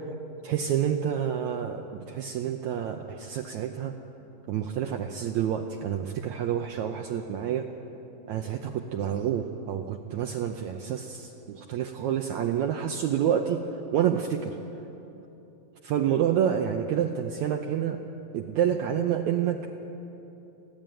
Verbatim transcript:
تحس ان انت بتحس ان انت احساسك ساعتها كان مختلف عن احساسي دلوقتي. انا بفتكر حاجه وحشه او حصلت معايا، انا ساعتها كنت مرعوب او كنت مثلا في احساس مختلف خالص عن اللي انا حاسه دلوقتي وانا بفتكر. فالموضوع ده يعني كده انت نسيانك هنا ادالك علامه انك